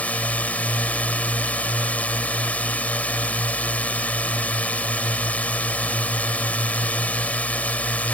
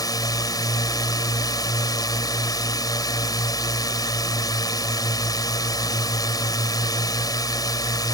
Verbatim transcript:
(no speech)